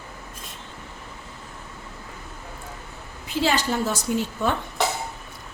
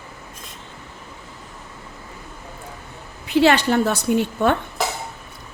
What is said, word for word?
ফিরে আসলাম দশ মিনিট পর।